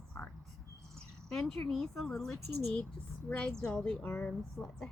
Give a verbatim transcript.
apart. Bend your knees a little if you need. Just ragdoll the arms. Let the